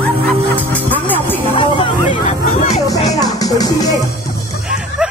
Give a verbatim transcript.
糖尿病啊，高血压，可悲啦，可惜嘞。